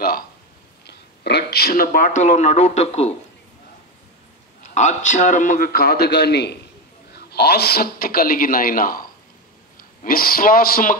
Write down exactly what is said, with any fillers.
రక్షణ బాటలో నడువుటకు ఆచారముగా కాదు గాని ఆసక్తి కలిగిన ఆయన, విశ్వాసము